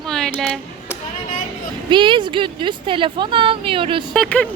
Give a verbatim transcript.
Öyle. Biz gündüz telefon almıyoruz. Sakın